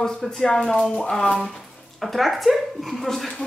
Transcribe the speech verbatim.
specjalną um, atrakcję, można